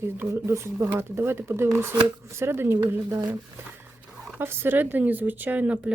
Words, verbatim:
досить багато. Давайте подивимося, як всередині виглядає. А всередині звичайна пляшка.